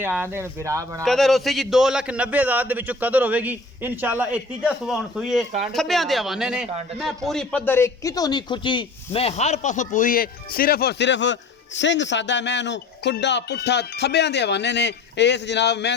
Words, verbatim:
ਆਂਦੇ ਵਿਰਾ ਬਣਾ ਕਦਰ ਉਸੇ ਜੀ दो लाख नब्बे हज़ार ਦੇ ਵਿੱਚੋਂ ਕਦਰ ਹੋਵੇਗੀ इंशाल्लाह। ਇਹ ਤੀਜਾ ਸੂਆ ਹੁਣ ਸੂਈ ਹੈ ਥੱਬਿਆਂ ਦੇ ਹਵਾਨੇ ਨੇ ਮੈਂ ਪੂਰੀ ਪੱਧਰ ਹੈ ਕਿਤੋਂ ਨਹੀਂ ਖੁੱਚੀ ਮੈਂ ਹਰ ਪਾਸੋਂ ਪੂਰੀ ਹੈ ਸਿਰਫ ਔਰ ਸਿਰਫ ਸਿੰਘ ਸਾਦਾ ਮੈਂ ਇਹਨੂੰ ਖੁੱਡਾ ਪੁੱਠਾ ਥੱਬਿਆਂ ਦੇ ਹਵਾਨੇ ਨੇ ਇਸ ਜਨਾਬ ਮੈਂ